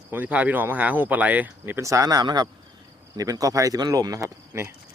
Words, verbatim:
ผมจะพาพี่น้องมาหาหูปลาไหลนี่เป็นสาน้ำนะครับนี่เป็นกอไผ่ที่มันล่มนะครับนี่